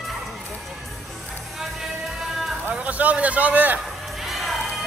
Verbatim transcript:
快快收尾就收尾。